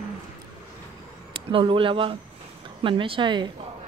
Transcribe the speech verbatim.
เรารู้แล้วว่ามันไม่ใช่